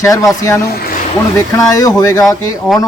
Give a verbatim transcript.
ਸ਼ਹਿਰ ਵਾਸੀਆਂ ਨੂੰ ਹੁਣ ਵੇਖਣਾ ਇਹ ਹੋਵੇਗਾ ਕਿ ਆਉਣ